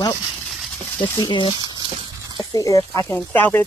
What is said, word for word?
Well, let's see if let's see if I can salvage